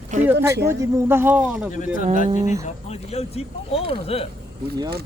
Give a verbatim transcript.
Thì ở thầy tôi chỉ mù ta ho là của